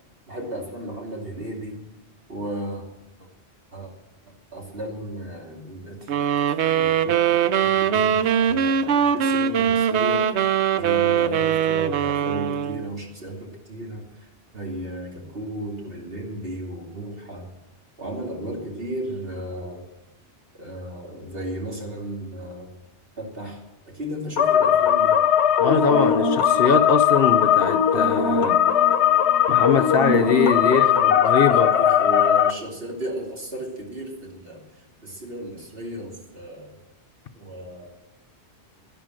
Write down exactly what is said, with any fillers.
بحب افلام محمد هنيدي وافلام السينما المصريه، زي اتعرفت على افلام كتيره وشخصيات كتيره زي كتكوت واللمبي وبوحه، وعمل ادوار كتير آه، آه، زي مثلا آه، فتح. اكيد انت شفت الافلام دي. اه طبعا الشخصيات اصلا بتاعت آه، محمد سعد دي دي رهيبة. فتح والشخصيات دي اثرت كتير في ال- في السينما المصريه وفي و-